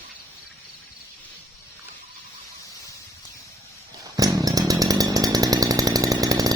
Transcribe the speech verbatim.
(no speech)